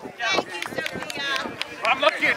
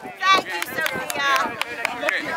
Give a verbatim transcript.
Thank you, Sophia. I'm looking.